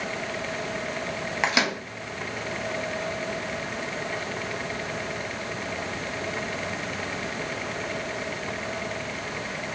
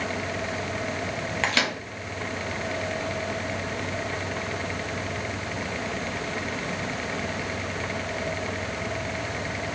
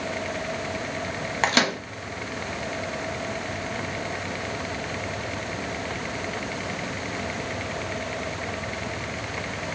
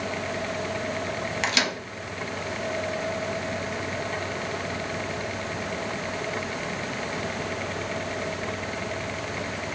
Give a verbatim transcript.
(no speech)